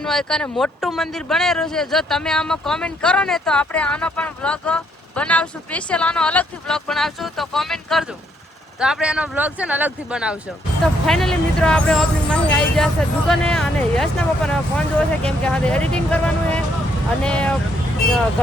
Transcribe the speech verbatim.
અને મોટું મંદિર બનેલું છે. જો તમે આમાં કોમેન્ટ કરો ને તો આપણે આનો પણ વ્લોગ બનાવશું, સ્પેશિયલ આનો અલગથી વ્લોગ બનાવશું, તો કોમેન્ટ કરજો તો આપણે એનો વ્લોગ છે ને અલગથી બનાવશું. તો ફાઇનલી મિત્રો આપણે ઓપનિંગમાંથી આવી જશે દુકાને અને યશના પપ્પાનો ફોન જોવો છે કેમ કે હવે એડિટિંગ કરવાનું છે અને